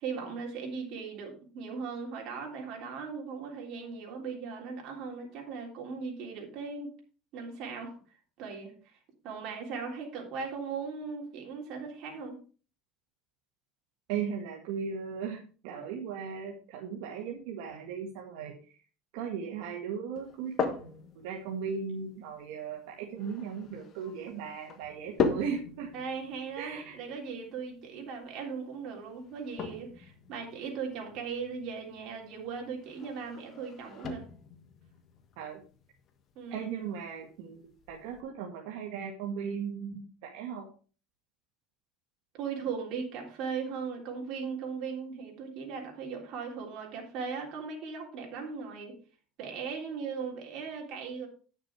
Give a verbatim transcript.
Hy vọng là sẽ duy trì được nhiều hơn hồi đó, tại hồi đó không có thời gian nhiều, bây giờ nó đỡ hơn nên chắc là cũng duy trì được tới năm sau tùy. Còn bạn sao, thấy cực quá có muốn chuyển sở thích khác không? Ê, hay là tôi ờ, đổi qua thử vẽ giống như bà đi, xong rồi có gì hai đứa cuối tuần ra công viên ngồi uh, vẽ chung với nhau cũng được, tôi vẽ bà, bà vẽ tôi. Ê, hay đó, để có gì tôi chỉ bà vẽ luôn cũng được luôn. Có gì bà chỉ tôi trồng cây, về nhà về quê tôi chỉ cho ba mẹ tôi trồng cũng được. Ờ. Ừ. Ê, nhưng mà bà có cuối tuần bà có hay ra công viên vẽ không? Tôi thường đi cà phê hơn là công viên. Công viên thì tôi chỉ ra tập thể dục thôi. Thường ngồi cà phê á, có mấy cái góc đẹp lắm, ngồi vẽ giống như vẽ cây